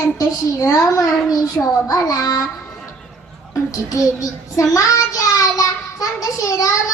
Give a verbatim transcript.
श्रीरामानी शोभला आमची देवी समाजाला संत श्रीराम